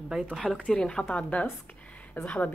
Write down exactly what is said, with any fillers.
بيته حلو كتير ينحط على الديسك اذا حدا